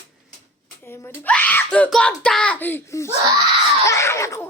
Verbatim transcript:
Eh, mari. Conta!